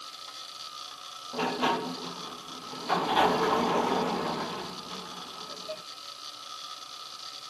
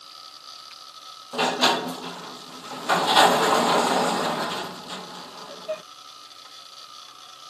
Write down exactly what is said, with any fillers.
(no speech)